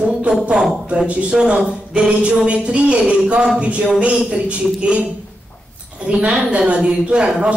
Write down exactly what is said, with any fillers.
punto pop, ci sono delle geometrie, dei corpi geometrici che rimandano addirittura alla nostra